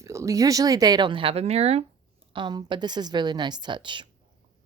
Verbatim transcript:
Usually they don't have a mirror, um, but this is really nice touch.